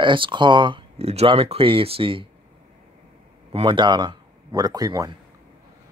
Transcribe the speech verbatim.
S-Car, you drive me crazy. Madonna, what a quick one.